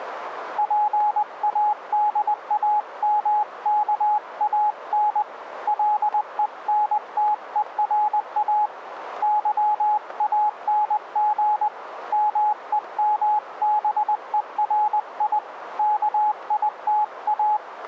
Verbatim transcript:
(no speech)